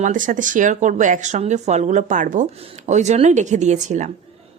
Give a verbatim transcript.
তোমাদের সাথে শেয়ার করব, একসঙ্গে ফলগুলো পারবো, ওই জন্যই রেখে দিয়েছিলাম।